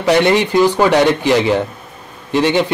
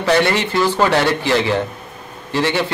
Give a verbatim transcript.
पहले ही फ्यूज को डायरेक्ट किया गया है। ये देखें